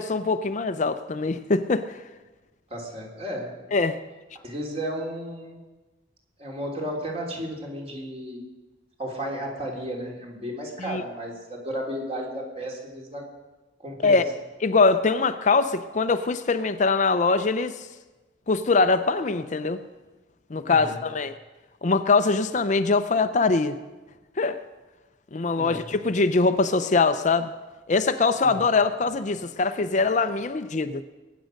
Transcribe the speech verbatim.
sou um pouquinho mais alto também. Tá certo. É, É, às vezes é um, é uma outra alternativa também de alfaiataria, né? É bem mais caro, sim. mas a durabilidade da peça às vezes ela compensa. Igual, eu tenho uma calça que quando eu fui experimentar lá na loja, eles costuraram pra mim, entendeu? No caso Uhum. também. Uma calça justamente de alfaiataria. Numa loja Uhum. tipo de, de roupa social, sabe? Essa calça eu adoro Uhum. ela por causa disso. Os caras fizeram ela à minha medida.